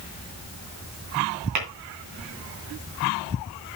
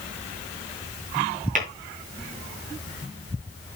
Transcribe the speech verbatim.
(no speech)